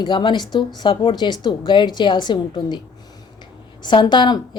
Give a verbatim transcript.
గమనిస్తూ సపోర్ట్ చేస్తూ గైడ్ చేయాల్సి ఉంటుంది. సంతానం